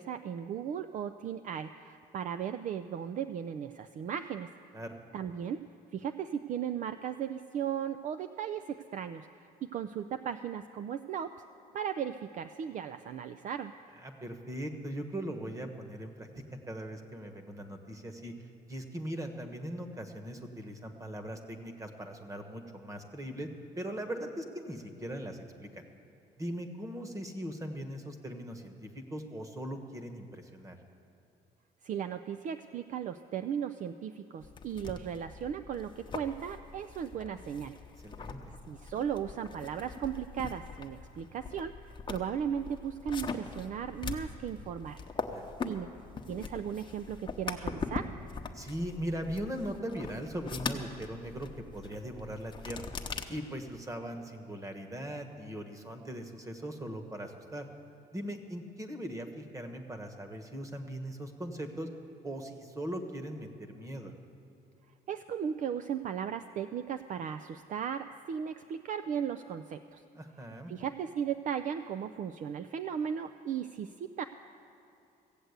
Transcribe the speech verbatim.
en Google o TinEye para ver de dónde vienen esas imágenes. Claro. También, fíjate si tienen marcas de visión o detalles extraños y consulta páginas como Snopes para verificar si ya las analizaron. Ah, perfecto. Yo creo lo voy a poner en práctica cada vez que me venga una noticia así. Y es que mira, también en ocasiones utilizan palabras técnicas para sonar mucho más creíbles, pero la verdad es que ni siquiera las explican. Dime, ¿cómo sé si usan bien esos términos científicos o solo quieren impresionar? Si la noticia explica los términos científicos y los relaciona con lo que cuenta, eso es buena señal. Excelente. Si solo usan palabras complicadas sin explicación, probablemente buscan impresionar más que informar. Dime, ¿tienes algún ejemplo que quieras revisar? Sí, mira, vi una nota viral sobre un agujero negro que podría devorar la Tierra y pues usaban singularidad y horizonte de suceso solo para asustar. Dime, ¿en qué debería fijarme para saber si usan bien esos conceptos o si solo quieren meter miedo? Es común que usen palabras técnicas para asustar sin explicar bien los conceptos. Ajá. Fíjate si detallan cómo funciona el fenómeno y si citan